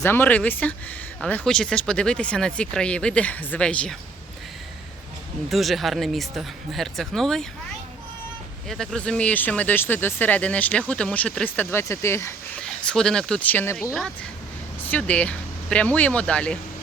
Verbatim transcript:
Заморилися, але хочеться ж подивитися на ці краєвиди з вежі. Дуже гарне місто Герцог Новий. Я так розумію, що ми дійшли до середини шляху, тому що триста двадцять сходинок тут ще не було. Сюди. Прямуємо далі.